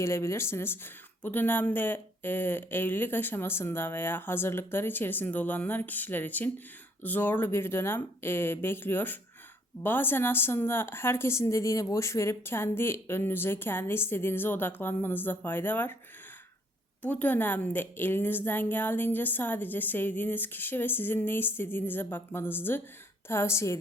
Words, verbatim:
gelebilirsiniz. Bu dönemde e, evlilik aşamasında veya hazırlıkları içerisinde olanlar kişiler için zorlu bir dönem e, bekliyor. Bazen aslında herkesin dediğini boş verip kendi önünüze, kendi istediğinize odaklanmanızda fayda var. Bu dönemde elinizden geldiğince sadece sevdiğiniz kişi ve sizin ne istediğinize bakmanızı tavsiye ederim.